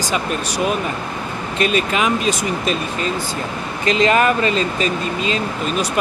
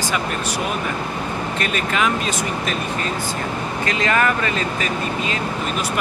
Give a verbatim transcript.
esa persona, que le cambie su inteligencia, que le abra el entendimiento y nos